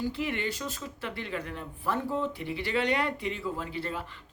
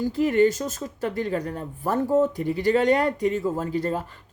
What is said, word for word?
इनकी रेशोस को तब्दील कर देना है। वन को थ्री की जगह ले आए, थ्री को वन की जगह,